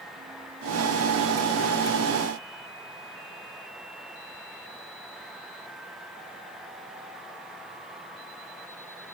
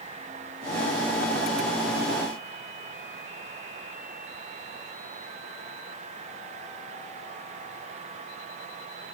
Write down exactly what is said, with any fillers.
(no speech)